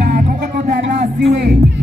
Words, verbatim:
Coconut Dallas,